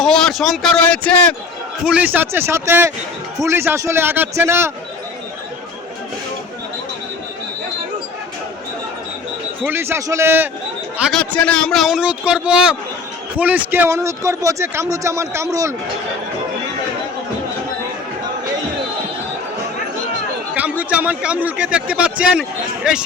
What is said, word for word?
হওয়ার শঙ্কা রয়েছে। পুলিশ আছে সাথে, পুলিশ আসলে আগাচ্ছে না, পুলিশ আসলে আগাচ্ছে না। আমরা অনুরোধ করব, পুলিশকে অনুরোধ করব যে কামরুজ্জামান কামরুল কামরুজ্জামান কামরুলকে দেখতে পাচ্ছেন এই